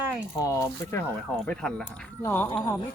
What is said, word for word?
หอมไม่ใช่หอมหอมไม่ทันแล้วฮะหรออ๋อหอมไม่